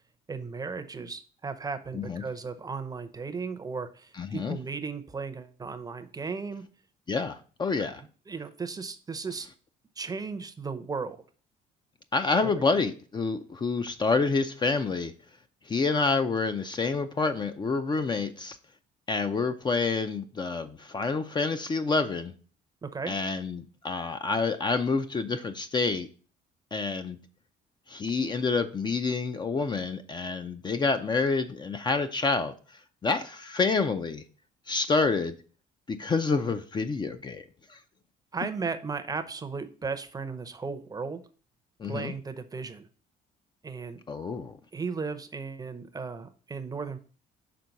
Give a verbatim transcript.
and marriages have happened Mhm. because of online dating or people Mhm. meeting, playing an online game. Yeah. Oh, yeah. You know, this is this has changed the world. I I have a buddy who who started his family. He and I were in the same apartment. We were roommates, and we were playing the Final Fantasy eleven, Okay. and, uh, I I moved to a different state, and he ended up meeting a woman, and they got married and had a child. That family started because of a video game. I met my absolute best friend in this whole world playing Mhm. The Division, and Oh. he lives in, uh, in Northern